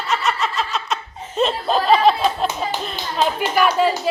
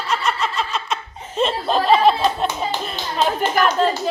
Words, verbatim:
Happy fathers day.